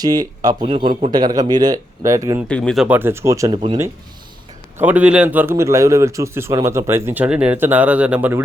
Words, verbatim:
ఆ పుంజుని కొనుక్కుంటే కనుక మీరే డైరెక్ట్గా ఇంటికి మీతో పాటు తెచ్చుకోవచ్చు అండి పుంజుని. కాబట్టి వీలైనంత వరకు మీరు లైవ్లో వెళ్ళి చూసి తీసుకోవడానికి మాత్రం ప్రయత్నించండి. నేనైతే నాగరాజు నెంబర్ని